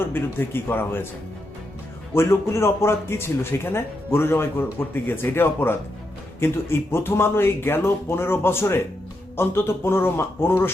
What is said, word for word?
বিরুদ্ধে কি করা হয়েছে, ওই লোকগুলির অপরাধ কি ছিল, সেখানে গরু জবাই করতে গিয়েছে, এটাই অপরাধ। কিন্তু এই প্রথম আলো এই গেল পনেরো বছরে অন্তত পনেরো পনেরো